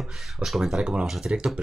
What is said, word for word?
Os comentaré cómo lo vamos a hacer directo, pero